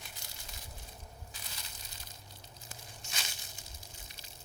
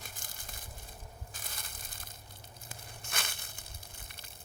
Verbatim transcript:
(no speech)